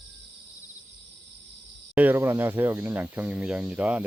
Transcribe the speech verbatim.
네, 여러분 안녕하세요. 여기는 양평 유미장입니다.